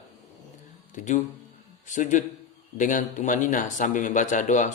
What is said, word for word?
Tujuh. Sujud dengan tumanina sambil membaca doa